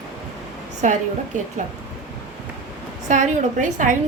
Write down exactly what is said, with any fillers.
சாரியோட கேட்லாக். சாரியோட ப்ரைஸ் ஐநூற்றி